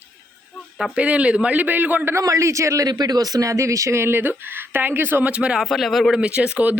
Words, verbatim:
తప్పేదేం లేదు. మళ్ళీ బెయిల్ కొంటున్నా మళ్ళీ ఈ చీరలు రిపీట్గా వస్తున్నాయి, అది విషయం ఏం లేదు. Thank you so much. మరి ఆఫర్లు ఎవరు కూడా మిస్ చేసుకోవద్దు.